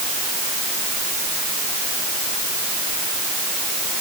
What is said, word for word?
(no speech)